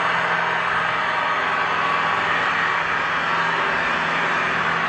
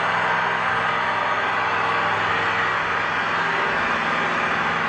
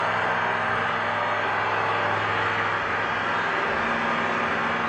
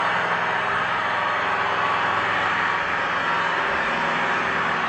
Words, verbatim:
(no speech)